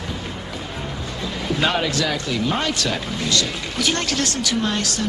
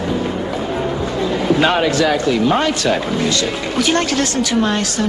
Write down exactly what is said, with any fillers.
Not exactly my type of music. Would you like to listen to my Sony